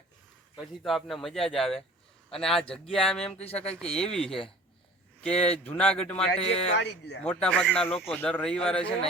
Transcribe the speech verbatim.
પછી તો આપને મજા જ આવે. અને આ જગ્યા આમ એમ કહી શકાય કે એવી છે કે જુનાગઢ માટે મોટા ભાગના લોકો દર રવિવારે છે ને